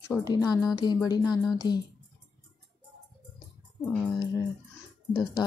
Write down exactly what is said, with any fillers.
छोटी नाना थी, बड़ी नाना थी और दस